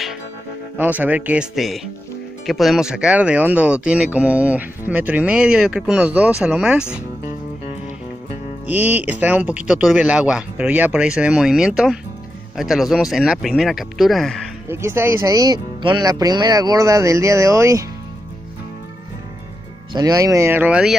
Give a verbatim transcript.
Vamos a ver qué este, qué podemos sacar. De hondo tiene como un metro y medio, yo creo que unos dos a lo más. Y está un poquito turbio el agua, pero ya por ahí se ve movimiento. Ahorita los vemos en la primera captura. Y aquí está Isaí con la primera gorda del día de hoy. Salió ahí media robadilla.